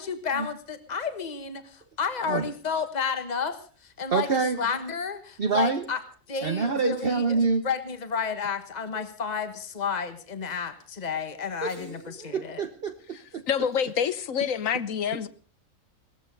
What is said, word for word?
to balance this. I mean, I already felt bad enough and like okay. a slacker. You right? Like, I, they and now they're telling you. Read me the riot act on my five slides in the app today, and I didn't appreciate it. No, but wait, they slid in my D Ms